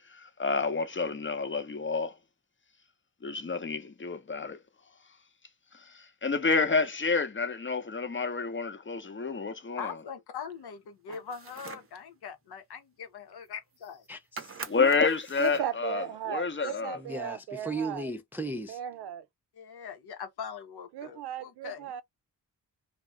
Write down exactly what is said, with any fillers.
Uh, I want y'all to know I love you all. There's nothing you can do about it. And the bear has shared. I didn't know if another moderator wanted to close the room or what's going on. I think I need to give a hug. I ain't got no. I can give a hug outside. Where's that? Uh, where's that? Hug? Yes, before you leave, please. Bear hug. Yeah, yeah. I finally woke up. Group hug. Group hug.